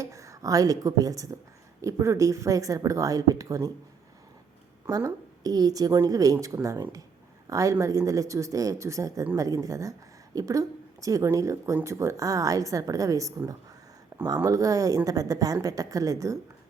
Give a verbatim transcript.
Oil ఎక్కువ పీల్చదు. ఇప్పుడు deep ఫ్రైకి సరిపడగా ఆయిల్ పెట్టుకొని మనం ఈ చేగోడీలు వేయించుకుందామండి. ఆయిల్ మరిగిందో లేదు చూస్తే చూసే మరిగింది కదా. ఇప్పుడు చేగోడీలు కొంచెం ఆ ఆయిల్కి సరిపడగా వేసుకుందాం. మామూలుగా ఇంత పెద్ద ప్యాన్ పెట్టక్కర్లేదు,